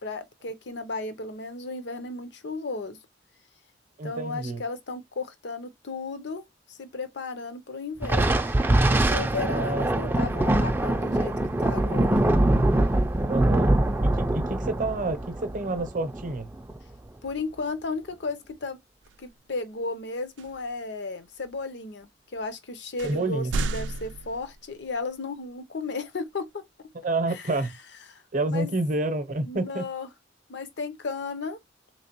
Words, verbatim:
pra, porque aqui na Bahia, pelo menos, o inverno é muito chuvoso. Então, eu acho que Entendi. elas estão cortando tudo, se preparando para o inverno. Elas não estavam lá do jeito que tá agora. Aham. E o que, e que, que você tá, que, que você tem lá na sua hortinha? Por enquanto, a única coisa que, tá, que pegou mesmo é cebolinha, que eu acho que o cheiro e o Cebolinha. gosto deve ser forte e elas não, não comeram. Ah, tá. Elas não Mas quiseram, né? não, mas tem cana.